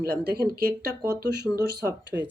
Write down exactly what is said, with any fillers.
দেখেন কেকটা কত সুন্দর সফট হয়েছে।